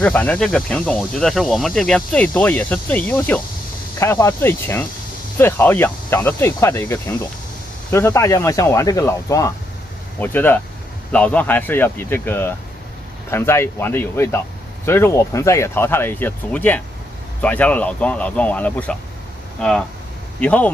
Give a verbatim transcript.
是反正这个品种，我觉得是我们这边最多也是最优秀、开花最勤、最好养、长得最快的一个品种。所以说，大家们像玩这个老桩啊，我觉得老桩还是要比这个盆栽玩的有味道。所以说我盆栽也淘汰了一些，逐渐转向了老桩，老桩玩了不少啊、呃。以后我们